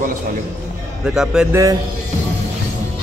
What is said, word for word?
δεκαπέντε